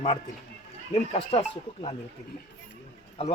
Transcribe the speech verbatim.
ಮಾಡ್ತೀನಿ. ನಿಮ್ಮ ಕಷ್ಟ ಸುಖಕ್ಕೆ ನಾನು ಇರ್ತೀನಿ ಅಲ್ವಾ?